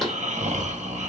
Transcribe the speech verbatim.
(no speech)